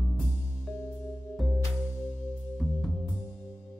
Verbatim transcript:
(no speech)